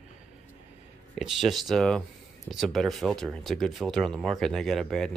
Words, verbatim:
It's just, uh, it's a better filter. It's a good filter on the market, and they got a bad